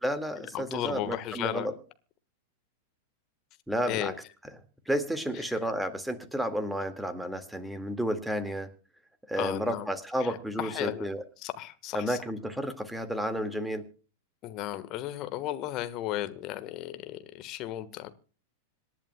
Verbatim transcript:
لا، لا عم أستاذ نزار تضربوا ما تفهمني بحجارة؟ غلط. لا إيه، بالعكس، PlayStation إشي رائع، بس أنت بتلعب online تلعب مع ناس تانيين من دول تانية، آآ آه مرات نعم، مع أصحابك بجوز أحيانًا صح، صح، بأماكن صح. متفرقة في هذا العالم الجميل. نعم، أجل والله هو يعني شيء ممتع.